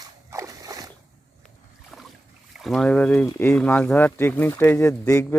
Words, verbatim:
তোমার এবার এই মাছ ধরার টেকনিকটাই যে দেখবে